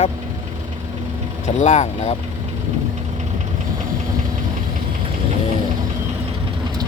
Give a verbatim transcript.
ครับชั้นล่างนะครับ